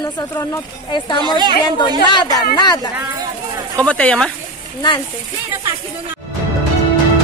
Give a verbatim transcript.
Nosotros no estamos viendo nada, nada. ¿Cómo te llamas? Nancy.